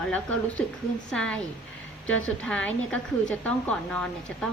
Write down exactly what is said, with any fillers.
แล้วก็รู้สึกคลื่นไส้จนสุดท้ายเนี่ยก็คือจะต้องก่อนนอนเนี่ยจะต้อง